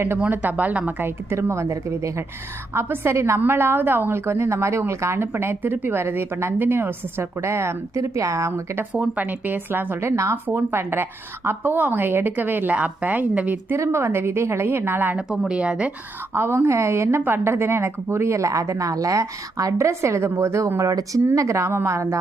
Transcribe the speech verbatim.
ரெண்டு மூணு தபால் நம்ம கைக்கு திரும்ப வந்திருக்கு விதைகள். அப்போ சரி நம்மளாவது அவங்களுக்கு வந்து இந்த மாதிரி உங்களுக்கு அனுப்பினேன் திருப்பி வருது. இப்போ நந்தினி ஒரு சிஸ்டர் கூட திருப்பி அவங்கக்கிட்ட ஃபோன் பண்ணி பேசலாம்னு சொல்லிட்டு நான் ஃபோன் பண்ணுறேன், அப்போவும் அவங்க எடுக்கவே இல்லை. அப்போ இந்த வி திரும்ப வந்த விதைகளையும் என்னால் அனுப்ப முடியாது, அவங்க என்ன பண்ணுறதுன்னு எனக்கு புரியலை. அதனால் அட்ரஸ் எழுதும்போது உங்களோட சின்ன கிராமமாக இருந்தால்